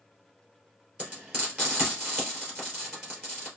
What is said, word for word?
(no speech)